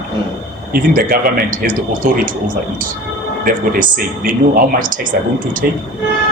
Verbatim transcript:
Mm. Even the government has the authority over it. They've got a say. They know how much tax they're going to take.